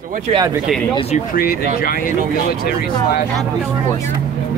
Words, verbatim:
So what you're advocating is you create a giant military slash police force